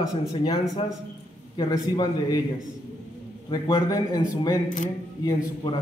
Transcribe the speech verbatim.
las enseñanzas que reciban de ellas. Recuerden en su mente y en su corazón